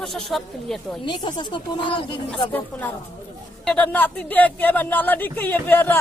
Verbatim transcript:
সব ক্লিয়ার হয়। নিখোঁজ আজকে পনেরো দিন। আজকে পনেরো দিন। এটা নাতি দেখে এবার নালা দিকে বেড়া